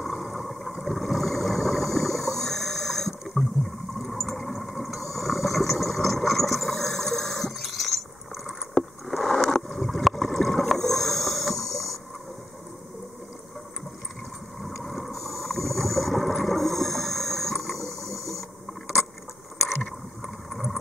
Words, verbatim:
(no speech)